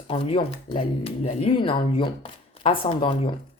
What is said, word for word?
en Lion, la, la lune en Lion, ascendant Lion,